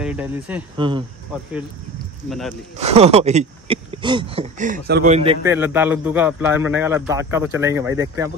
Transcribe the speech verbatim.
दिल्ली से और फिर मनाली। चल कोई नहीं, देखते हैं लद्दाख लद्दू का प्लान बनेगा। लद्दाख का तो चलेंगे भाई, देखते हैं।